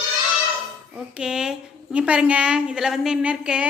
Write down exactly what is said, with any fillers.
okay, இங்கே பாருங்கள், இதில் வந்து என்ன இருக்குது,